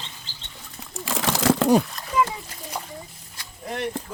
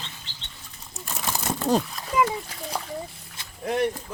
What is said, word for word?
এই